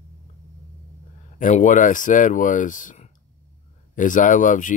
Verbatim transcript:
And what I said was, is I love Jesus.